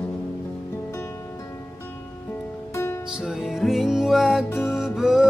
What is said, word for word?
Seiring waktu ber